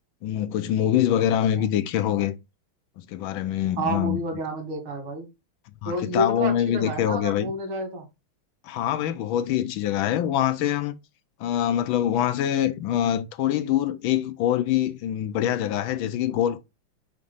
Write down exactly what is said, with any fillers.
हम्म, कुछ मूवीज वगैरह में भी देखे होगे उसके बारे में। हाँ, हाँ। मूवी वगैरह में देखा है भाई। हाँ, तो ये तो किताबों में अच्छी भी जगह देखे है ना होगे अगर भाई। घूमने जाए तो। हाँ भाई, बहुत ही अच्छी जगह है। वहां से हम अ, मतलब वहां से अ, थोड़ी दूर एक और भी अम, बढ़िया जगह है, जैसे कि गोल